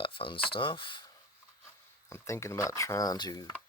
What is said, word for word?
that fun stuff. I'm thinking about trying to